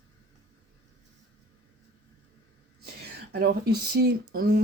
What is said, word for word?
Alors ici, on nous